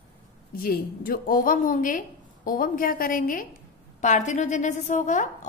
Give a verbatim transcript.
ये जो ओवम होंगे, ओवम क्या करेंगे, पार्थिनोजेनेसिस होगा